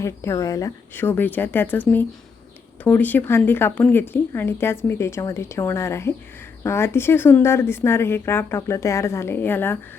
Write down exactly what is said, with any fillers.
आहेत ठेवायला शोभेच्या, त्याचंच मी थोडीशी फांदी कापून घेतली आणि त्याच मी त्याच्यामध्ये ठेवणार आहे. अतिशय सुंदर दिसणारं हे क्राफ्ट आपलं तयार झाले. याला